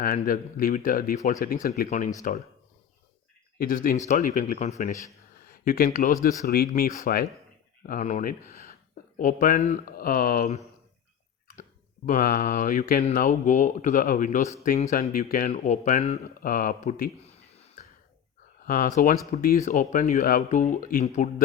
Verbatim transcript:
and uh, leave it uh, default settings and click on install. It is installed. You can click on finish. You can close this readme file uh, on it. Open um, uh, you can now go to the uh, Windows things and you can open uh, PuTTY. Uh, so once PuTTY is open, you have to input the